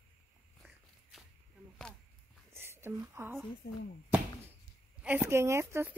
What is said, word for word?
Estamos Es que en estos